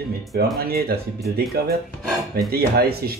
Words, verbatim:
mit Beurre manieren, dass sie ein bisschen dicker wird. Wenn die heiß ist,